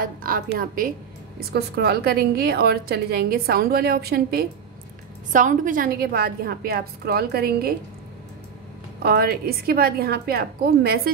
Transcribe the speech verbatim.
आप यहाँ पे इसको स्क्रॉल करेंगे और चले जाएंगे साउंड वाले ऑप्शन पे। साउंड पे जाने के बाद यहाँ पे आप स्क्रॉल करेंगे और इसके बाद यहाँ पे आपको मैसेज